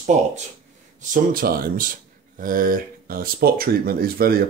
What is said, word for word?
spot. Sometimes uh, a spot treatment is very